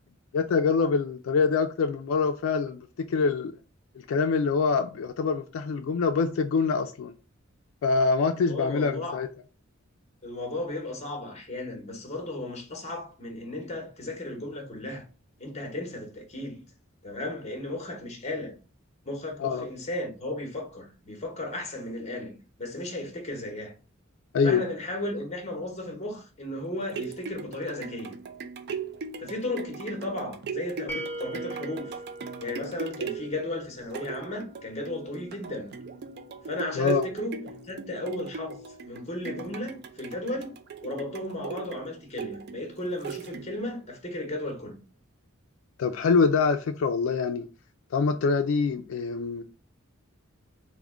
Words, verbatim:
جت اجرب الطريقه دي اكتر من مره، وفعلا بفتكر ال... الكلام اللي هو يعتبر مفتاح للجمله وبنسى الجمله اصلا، فما كنتش هو بعملها من الموضوع ساعتها. الموضوع بيبقى صعب احيانا، بس برضه هو مش اصعب من ان انت تذاكر الجمله كلها. انت هتنسى بالتاكيد، تمام، لان مخك مش آلة. مخك مخ اه. انسان، هو بيفكر بيفكر احسن من الآلة، بس مش هيفتكر زيها. فاحنا ايوه. بنحاول ان احنا نوظف المخ ان هو يفتكر بطريقه ذكيه. ففي طرق كتير طبعا زي تربيط تربيط الحروف. يعني مثلا كان في جدول في ثانويه عامه، كان جدول طويل جدا. فانا عشان اه. افتكره خدت اول حرف من كل جمله في الجدول وربطتهم مع بعض وعملت كلمه، بقيت كل ما اشوف الكلمه افتكر الجدول كله. طب حلو ده على فكره والله، يعني طالما الطريقه دي